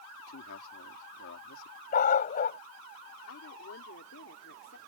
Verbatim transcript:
The two households were all visible. I don't wonder a bit at her acceptance.